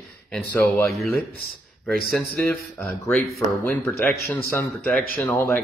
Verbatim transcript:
And so uh, your lips, very sensitive, uh, great for wind protection, sun protection, all that